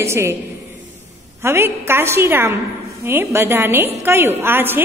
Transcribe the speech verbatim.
છે। હવે કાશીરામ એ બધાને કહ્યું, આ છે